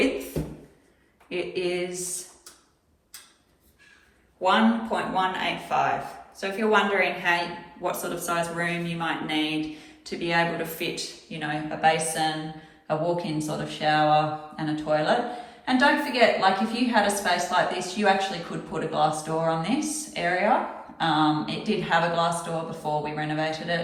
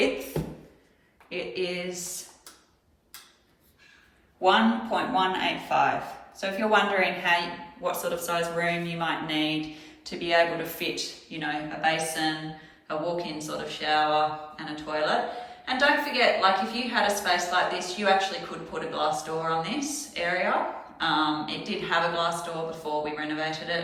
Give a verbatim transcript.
It is one point one eight five. So if you're wondering how, what sort of size room you might need to be able to fit, you know, a basin, a walk-in sort of shower and a toilet. And don't forget, like if you had a space like this, you actually could put a glass door on this area. Um, it did have a glass door before we renovated it.